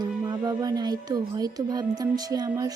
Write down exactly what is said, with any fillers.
মা বাবা নাই তো, হয়তো ভাবতাম সে আমার